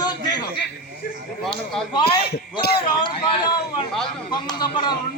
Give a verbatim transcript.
పంతొమ్మిది